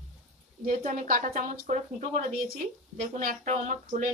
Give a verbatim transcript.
যেহেতু আমি কাঁটা চামচ করে ফুটো করে দিয়েছি, দেখুন একটাও আমার খুলে